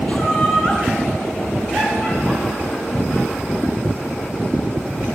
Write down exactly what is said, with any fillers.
(no speech)